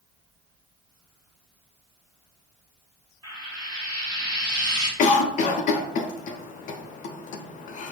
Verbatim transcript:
(no speech)